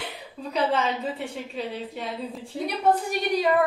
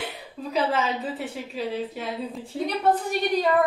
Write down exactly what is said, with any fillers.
Bu kadardı. Teşekkür ederiz geldiğiniz için. Bugün pasajı gidiyor.